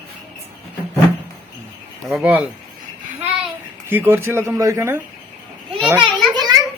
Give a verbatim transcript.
বাবা বল কি করছিল তোমরা ওইখানে?